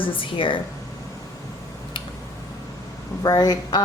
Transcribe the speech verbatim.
is here, right?